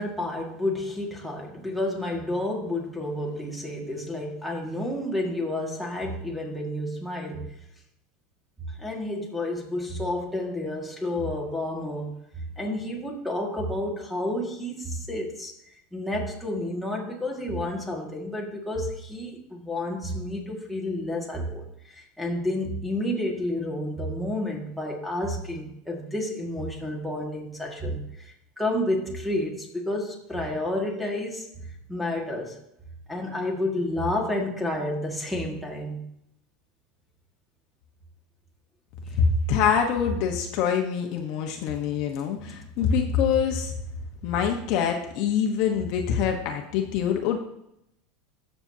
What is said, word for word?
part would hit hard because my dog would probably say this like, I know when you are sad, even when you smile. And his voice would soften there, slower, warmer. And he would talk about how he sits next to me, not because he wants something, but because he wants me to feel less alone. And then immediately ruin the moment by asking if this emotional bonding session come with treats because prioritize matters. And I would laugh and cry at the same time. That would destroy me emotionally, you know, because my cat, even with her attitude, would